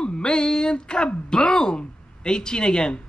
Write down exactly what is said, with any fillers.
Man, kaboom! eighteen again.